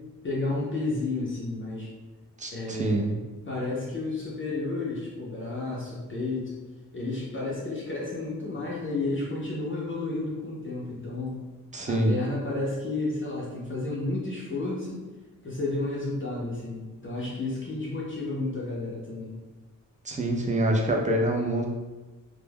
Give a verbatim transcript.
pegar um pezinho, assim, mas é, Sim. parece que os superiores, tipo braço, peito, eles parece que eles crescem muito mais, né? E eles continuam evoluindo com o tempo. Então, a Sim. perna parece que, sei lá, você tem que fazer muito esforço para você ver um resultado, assim. Então, acho que isso que desmotiva muito a galera também. Sim, sim, acho que a perna é um